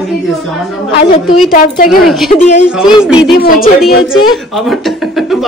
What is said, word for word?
আচ্ছা তুই টাপটাকে রেখে দিয়েছিস, দিদি মুছে দিয়েছে।